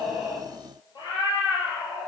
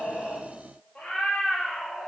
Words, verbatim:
(no speech)